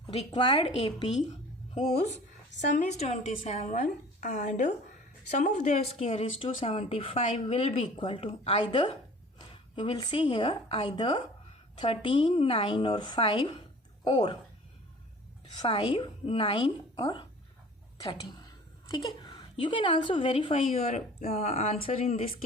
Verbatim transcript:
required A P whose sum is twenty-seven and sum of their square is two hundred seventy-five will be equal to either, you will see here, either thirteen, nine or five, or five, nine or thirteen. Okay? You can also verify your uh, answer in this case.